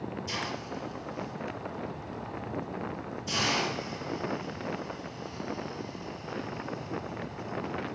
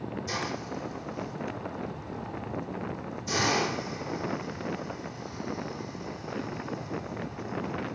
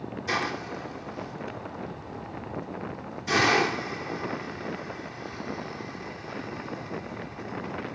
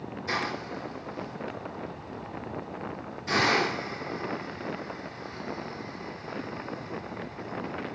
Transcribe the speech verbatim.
(no speech)